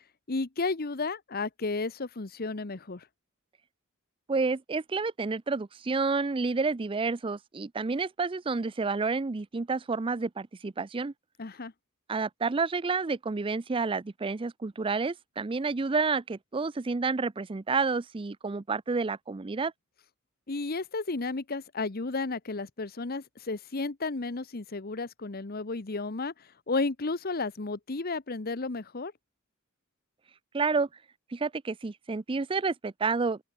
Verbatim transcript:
¿Y qué ayuda a que eso funcione mejor? Pues es clave tener traducción, líderes diversos y también espacios donde se valoren distintas formas de participación. Ajá. Adaptar las reglas de convivencia a las diferencias culturales también ayuda a que todos se sientan representados y como parte de la comunidad. ¿Y estas dinámicas ayudan a que las personas se sientan menos inseguras con el nuevo idioma o incluso las motive a aprenderlo mejor? Claro, fíjate que sí, sentirse respetado